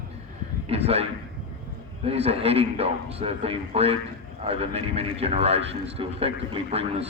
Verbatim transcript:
is they, these are heading dogs that have been bred over many, many generations to effectively bring the